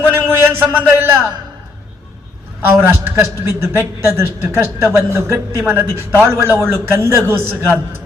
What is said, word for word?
ನಿಮಗೂ ಏನು ಸಂಬಂಧ ಇಲ್ಲ. ಅವ್ರು ಅಷ್ಟು ಕಷ್ಟ ಬಿದ್ದು ಬೆಟ್ಟದಷ್ಟು ಕಷ್ಟ ಬಂದು ಗಟ್ಟಿ ಮನದಿ ತಾಳ್ವಳ್ಳವಳು ಕಂದಗೂಸುಗ ಅಂತ